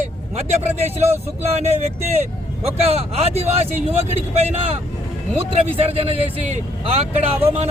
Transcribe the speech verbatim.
మధ్యప్రదేశ్ లో శుక్లా అనే వ్యక్తి ఒక ఆదివాసీ యువకుడికి పైన మూత్ర విసర్జన చేసి అక్కడ అవమానం